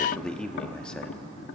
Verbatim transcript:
"For the evening," I said.